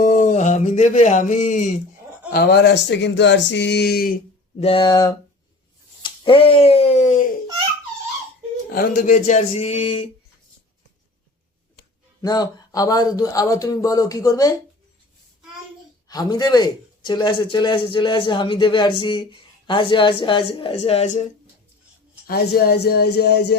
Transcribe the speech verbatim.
হামি দেবে হামি, আবার আসছে কিন্তু আরশি, দাও। এই আনন্দ পেয়েছে আরশি। নাও আবার আবার তুমি বলো কি করবে? হামি দেবে। চলে আসে চলে আসে চলে আসে, হামি দেবে আরশি। আসে আসে আসে আসে আসে আসে আসে আসে আসে।